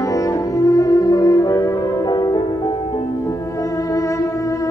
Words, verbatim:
(no speech)